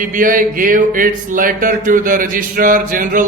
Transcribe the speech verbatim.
C B I gave its letter to the Registrar General